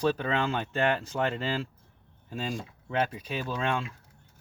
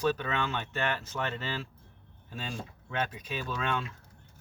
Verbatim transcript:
flip it around like that and slide it in, and then wrap your cable around